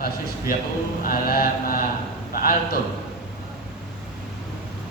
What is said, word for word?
Tasbihu ala ma fa'altum.